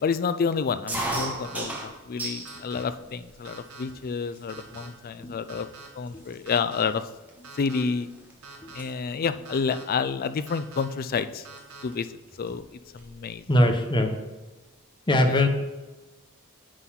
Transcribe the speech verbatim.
But it's not the only one. I mean, Morocco has really a lot of things, a lot of beaches, a lot of mountains, a lot of country, yeah, a lot of city, and yeah, a, la- a, la- different countrysides to visit. So it's amazing. Nice. Yeah. Yeah. But